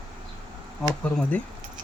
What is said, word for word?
ऑफरमध्ये